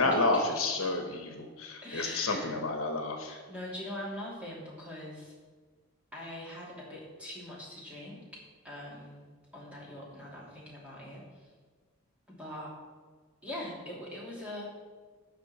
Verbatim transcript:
That laugh is so evil. There's something about that laugh. No, do you know what I'm laughing? Because I had a bit too much to drink um on that yacht now that I'm thinking about it. But yeah, it wa- it was a